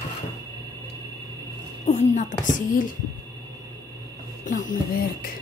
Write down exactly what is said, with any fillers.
وهنا تفصيل. اللهم بارك.